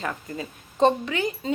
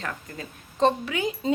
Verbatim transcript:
ಹಾಕ್ತಿದ್ದೀನಿ. ಕೊಬ್ಬರಿ